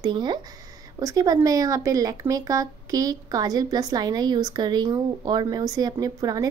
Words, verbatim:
हैं। उसके बाद मैं यहाँ पे लैक्मे का केक काजल प्लस लाइनर यूज़ कर रही हूँ और मैं उसे अपने पुराने